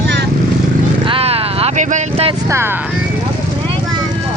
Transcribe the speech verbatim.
Ah, happy Valentine's na.